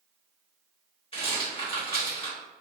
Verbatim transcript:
(no speech)